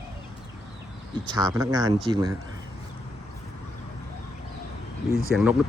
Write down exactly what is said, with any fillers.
อิจฉาพนักงานจริงเลยฮะมีเสียงนกหรือ